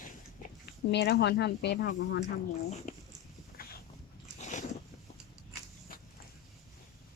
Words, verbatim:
เมละฮอนทำเป็ดหอกฮอนทำหมู